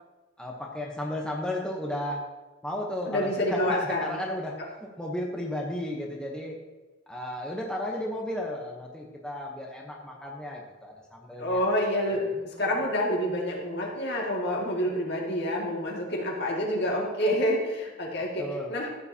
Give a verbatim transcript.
Eee, pakai yang sambel-sambel itu udah mau tuh Udah kalau bisa sekarang dibawa. karena kan udah mobil pribadi gitu. Jadi, eee, ya udah taruh aja di mobil, nanti kita biar enak makannya gitu, ada sambelnya Oh iya, le gitu. sekarang udah lebih banyak muatnya kalau bawa mobil pribadi ya, mau masukin apa aja juga oke. Oke oke. Betul. Nah